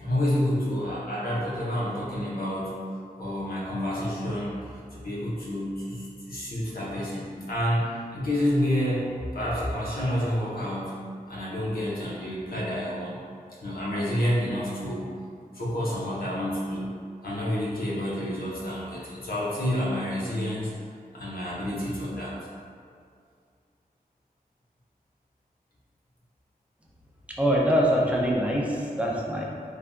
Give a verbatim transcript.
I'm always able to uh, adapt whatever I'm talking about or my conversation to be able to, to, to suit that person. And in cases where perhaps the conversation doesn't work out and I don't get um, the reply that I want, you know, I'm resilient enough to focus on what I want to do and not really care about the results that I'm getting. So I would say that my resilience and my ability to adapt. Oh, that's actually nice. That's nice.